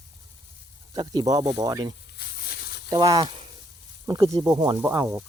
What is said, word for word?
จักสีบ่บ่บ่ดินี่แต่ว่ามันคือสีบ่ห่อนบ่เอา